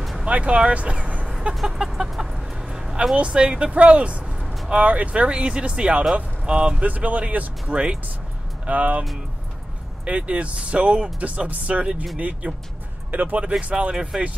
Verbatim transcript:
My cars. I will say the pros are it's very easy to see out of. Um, visibility is great. Um, it is so just absurd and unique. You'll, it'll put a big smile on your face.